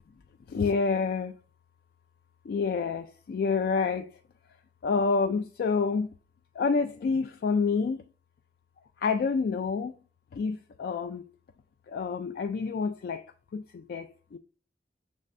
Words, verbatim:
Yeah. Yes, you're right. Um, so honestly, for me, I don't know if um um I really want to like put to bed